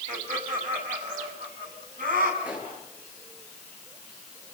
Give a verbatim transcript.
(no speech)